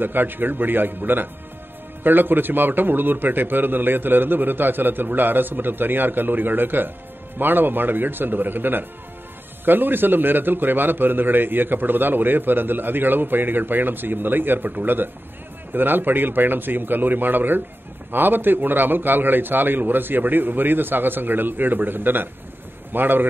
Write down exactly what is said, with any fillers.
காட்சிகள் வெளியாகியுள்ளன. கள்ளக்குறிச்சி மாவட்டம் உளுந்தூர்பேட்டை பேருந்து நிலையத்திலிருந்து விருத்தாச்சலத்தில் உள்ள அரசு மற்றும் தனியார் கல்லூரிகளுக்கு மாணவ மாணவிகள் சென்று வருகின்றனர். கல்லூரி செல்லும் நேரத்தில் குறைவான பேருந்துகளே இயக்கப்படுவதால் ஒரே பேருந்தில் அதிக அளவு பயணிகள் பயணம் செய்யும் நிலை ஏற்பட்டுள்ளது. இதனால் படியில் பயணம் செய்யும் கல்லூரி மாணவர்கள் ஆபத்தை உணராமல் கால்களை சாலையில் உரசியபடி விபரீத சாகசங்களில் ஈடுபடுகின்றனர். மாணவர்கள்